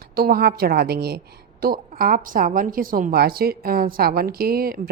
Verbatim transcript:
तो वहाँ आप चढ़ा देंगे। तो आप सावन के सोमवार से सावन के